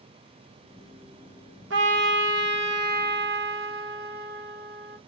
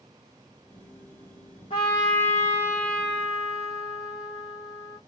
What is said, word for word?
(no speech)